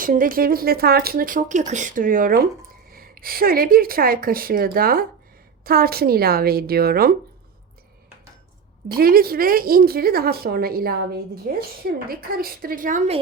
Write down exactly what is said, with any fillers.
Şimdi cevizle tarçını çok yakıştırıyorum. Şöyle bir çay kaşığı da tarçın ilave ediyorum. Ceviz ve inciri daha sonra ilave edeceğiz. Şimdi karıştıracağım ve